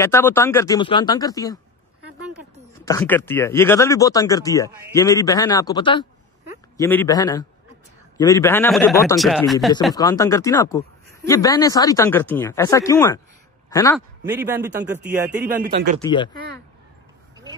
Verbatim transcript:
कहता है वो तंग करती है। मुस्कान तंग करती है? हाँ, तंग करती है। तंग करती है। ये गजल भी बहुत तंग करती है। ये मेरी बहन है, आपको पता है? ये मेरी बहन है। ये मेरी बहन है, मुझे बहुत तंग करती है। ये जैसे मुस्कान तंग करती है ना आपको, ये बहनें सारी तंग करती हैं। ऐसा क्यों है? है ना? मेरी बहन भी तंग करती है, तेरी बहन भी तंग करती है।